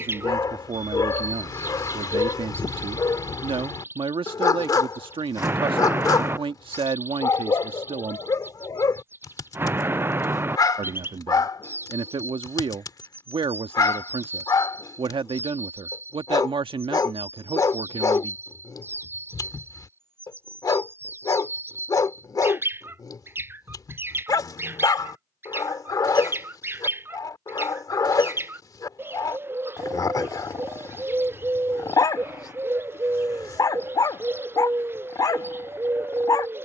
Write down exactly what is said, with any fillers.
and glance before my waking eyes. Were they fancied too? No, my wrist still ached with the strain of custard. The quaint, sad wine taste was still on starting up in bed. And if it was real, where was the little princess? What had they done with her? What that Martian mountain elk had hoped for could only be...